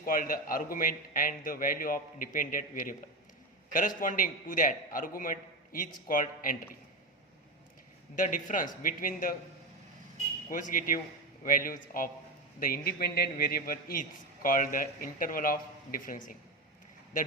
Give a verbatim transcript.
called the argument and the value of dependent variable. Corresponding to that argument is called entry. The difference between the consecutive values of the independent variable is called the interval of differencing.